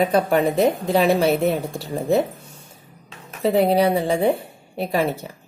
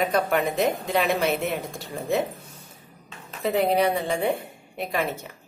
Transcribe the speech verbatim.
കപ്പാണിത്. ഇതിലാണ് മൈദ എടുത്തിട്ടുള്ളത്. അപ്പോൾ ഇതെങ്ങനെയാണെന്നുള്ളത് കാണിക്കാം.